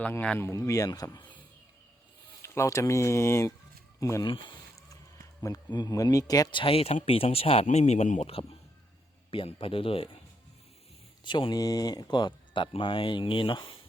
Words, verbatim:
พลังงานหมุนเวียนครับเราจะมีเหมือนเหมือนเหมือนมีแก๊สใช้ทั้งปีทั้งชาติไม่มีวันหมดครับเปลี่ยนไปเรื่อยๆช่วงนี้ก็ตัดไม้อย่างนี้เนาะ